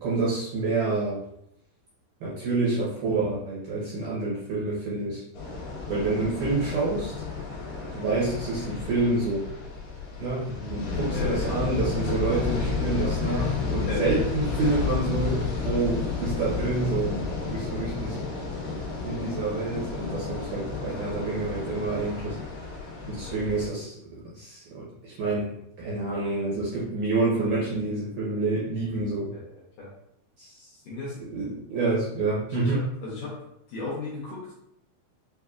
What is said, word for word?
kommt das mehr natürlicher vor als in anderen Filmen, finde ich. Weil wenn du einen Film schaust, du weißt, es ist ein Film so. Ne? Du guckst dir das an, das sind so Leute, die spielen das nach. Und selten findet man so, oh, du bist da drin, so, du bist so richtig in dieser Welt. Und das ist halt bei Herr der Ringe halt immer eigentlich. Und deswegen ist das, das ich meine, keine Ahnung, also es gibt Millionen von Menschen, die diese Filme lieben, so. Ja, das Ding ist, ja, das, ja. Mhm. Also ich habe die auch nie geguckt,